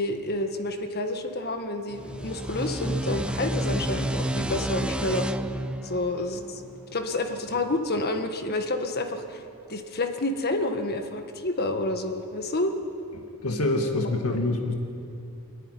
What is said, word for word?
äh, zum Beispiel Kaiserschnitte haben, wenn sie muskulös sind, dann heilt das anscheinend auch viel besser und schneller. So, ist, ich glaube, es ist einfach total gut so in allem möglichen, weil ich glaube, es ist einfach, die, vielleicht sind die Zellen auch irgendwie einfach aktiver oder so, weißt du? Das ist ja das, was wir da lösen müssen.